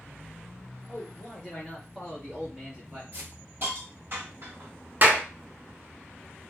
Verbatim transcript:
Oh, why did I not follow the old man's advice?